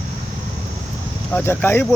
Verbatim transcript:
अच्छा काही